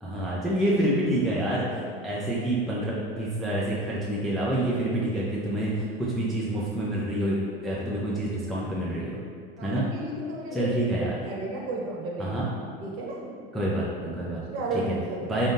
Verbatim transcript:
हाँ, चल ये फिर भी ठीक है यार। ऐसे कि पंद्रह बीस हजार ऐसे खर्चने के अलावा ये फिर भी ठीक है कि तुम्हें कुछ भी चीज़ मुफ्त में मिल रही हो या फिर तुम्हें कोई चीज़ डिस्काउंट पे मिल रही हो। है ना? चल ठीक है यार। हाँ हाँ, कोई बात नहीं, कोई बात नहीं। ठीक है, बाय।